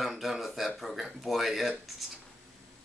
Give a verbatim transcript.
I'm done with that program. Boy, it's